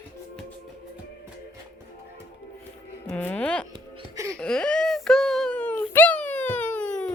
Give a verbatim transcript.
응? 으